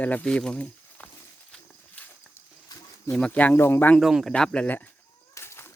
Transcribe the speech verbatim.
แต่ละปีผมนี่มักยางดงบ้างดงกระดับแล้วแหละ